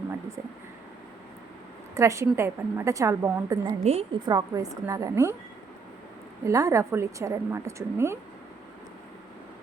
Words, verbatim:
అన్నమాట design, crushing type అనమాట. చాలా బాగుంటుందండి ఈ ఫ్రాక్ వేసుకున్నా కానీ. ఇలా రఫుల్ ఇచ్చారనమాట చున్నీ.